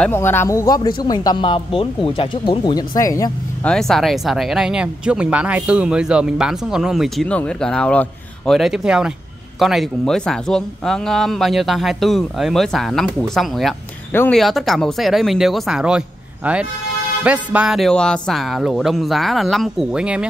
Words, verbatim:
Đấy, mọi người nào mua góp đi giúp mình tầm bốn củ, trả trước bốn củ nhận xe nhé. Đấy, xả rẻ xả rẻ này anh em. Trước mình bán hai mươi tư, bây giờ mình bán xuống còn mười chín rồi, không biết cả nào rồi. Rồi đây tiếp theo này. Con này thì cũng mới xả xuống à, bao nhiêu ta, hai mươi tư. Đấy, mới xả năm củ xong rồi ạ. Nếu không thì uh, tất cả mẫu xe ở đây mình đều có xả rồi. Đấy, Vespa đều uh, xả lỗ đồng giá là năm củ anh em nhé.